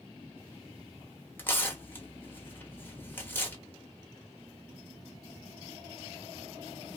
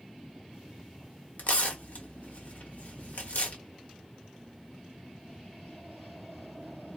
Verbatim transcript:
(no speech)